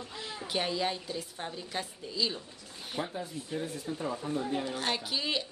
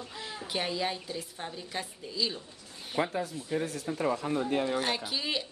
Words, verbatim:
que ahí hay tres fábricas de hilo. ¿Cuántas mujeres están trabajando el día de hoy acá? Aquí